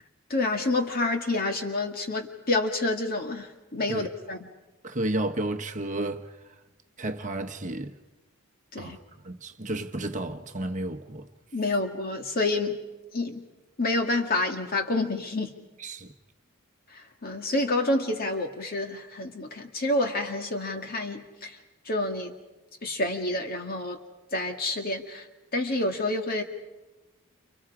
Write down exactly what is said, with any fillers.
对啊，什么 party 啊，什么什么飙车这种没有的对，事儿。嗑药、飙车、开 party 啊，对，就是不知道，从来没有过。没有过，所以一没有办法引发共鸣。是，嗯，所以高中题材我不是很怎么看。其实我还很喜欢看一这种你悬疑的，然后再吃点，但是有时候又会